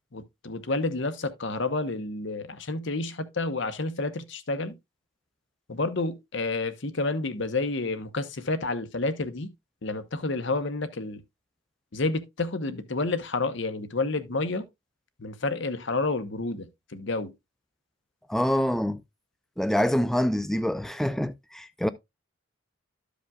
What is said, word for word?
وت- وتولد لنفسك كهرباء لل... عشان تعيش حتى، وعشان الفلاتر تشتغل. وبرضو آه، في كمان بيبقى زي مكثفات على الفلاتر دي، لما بتاخد الهواء منك ال... زي بتاخد بتولد حرارة، يعني بتولد مية من فرق الحرارة والبرودة في الجو. اه لا، دي عايزة مهندس دي بقى. كلام